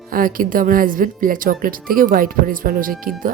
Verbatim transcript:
কিন্তু আমার husband black চকলেটের থেকে হোয়াইট ফরেস্ট ভালোবাসে, কিন্তু